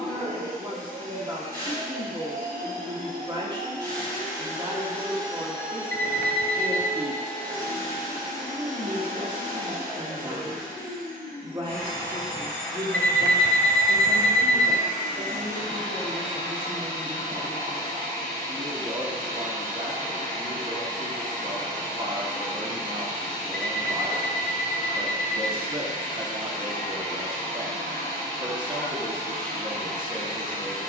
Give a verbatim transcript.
Courage once told about two symbols into his writing, and that is those for history or peace. Someone may just have some values, write history without data, or some optimism that are looking for recognition or immortality. Steve Jobs' prime example. Steve Jobs could have started a fire or burning out his coronavirus, but the script had not read well enough yet. For example, there's this Reddit surface where